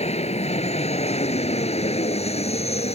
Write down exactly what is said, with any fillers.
(no speech)